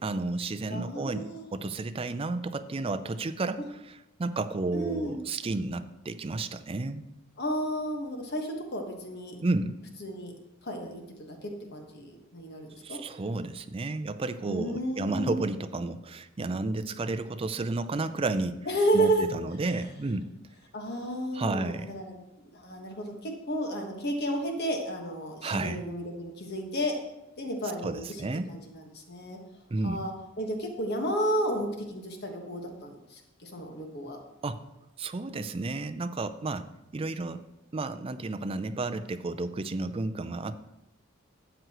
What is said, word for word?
あの、自然の方に訪れたいなとかっていうのは途中からなんかこう好きになってきましたね。ああ、もうなんか最初とかは別に、うん。普通に海外行ってただけって感じになるんですか？そうですね。やっぱりうこう山登りーん。とかも、いやなんで疲れることするのかなくらいに思ってたので、うん。はああ、だい。から、ああ、なるほど。結構あの経験を経て、あの自はい。然の魅力に気づいて、で、ネパールそうでに移したってすね。感じなんですね。うん。はあ、え、じゃ結構山を目的とした旅行だったんですっけ？その旅行は。あ、そうですね。なんか、まあ、いろいろ、まあ、なんていうのかな、ネパールってこう独自の文化があ